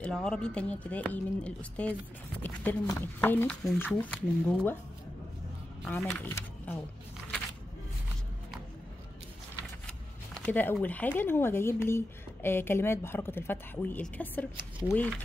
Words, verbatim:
العربي تانية ابتدائي من الاستاذ الترم الثاني، ونشوف من جوه عمل ايه اهو. كده اول حاجه ان هو جايب لي آه كلمات بحركه الفتح والكسر و